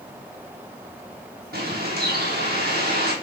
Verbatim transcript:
(no speech)